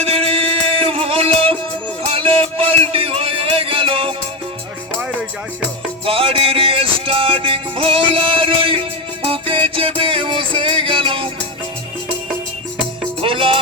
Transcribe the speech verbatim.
হলো খালে পাল্টি হয়ে গেল গাড়ির স্টার্টিং ভোলার ওই বুকে চেপে বসে গেল ভোলা